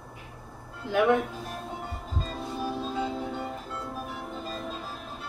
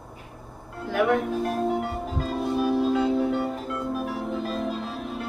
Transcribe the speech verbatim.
Never.